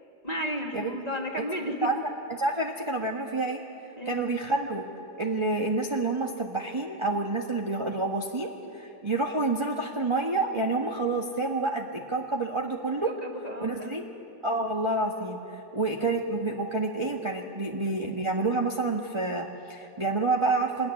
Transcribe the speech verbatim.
ما يا بنتي، انت عارفه انت عارفه يا بنتي كانوا بيعملوا فيها ايه؟ كانوا بيخلوا ال- الناس اللي هم السباحين او الناس اللي بي- الغواصين يروحوا ينزلوا تحت الميه، يعني هم خلاص سابوا بقى الكوكب الارض كله كوكب خلاص. ونازلين. اه والله العظيم. وكانت وكانت ايه وكانت بي بي بيعملوها مثلا في، بيعملوها بقى عارفه